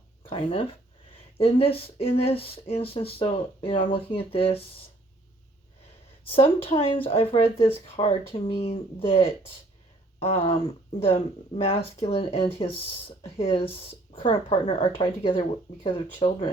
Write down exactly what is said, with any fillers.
kind of. In this, in this instance, though, you know, I'm looking at this. Sometimes I've read this card to mean that um, the masculine and his his current partner are tied together because of children.